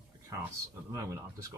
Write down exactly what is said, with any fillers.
because at the moment I've just got